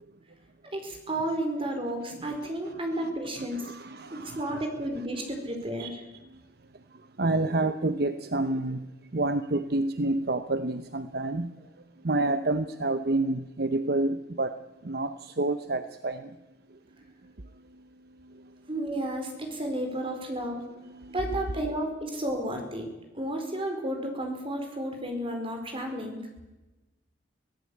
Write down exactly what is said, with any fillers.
It's all in the rocks, I think, and the patience. It's not a quick dish to prepare. I'll have to get someone to teach me properly sometime. My attempts have been edible but not so satisfying. Yes, it's a labor of love, but the payoff is so worth it. What's your go to comfort food when you are not traveling?